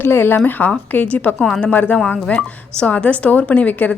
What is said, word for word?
எல்லாமே half KG பக்கம் அந்த மாதிரி தான் வாங்குவேன். ஸோ அதை ஸ்டோர் பண்ணி வைக்கிறது